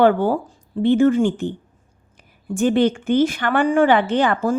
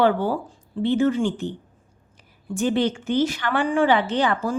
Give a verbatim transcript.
পর্ব বিদুর নীতি। যে ব্যক্তি সামান্য রাগে আপন